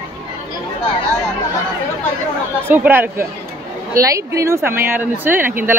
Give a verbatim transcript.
சூப்பரா இருக்கு. லைட் கிரீனும் செமையா இருந்துச்சு. எனக்கு இந்த